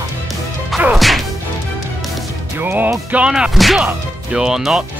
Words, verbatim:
You're gonna... You're not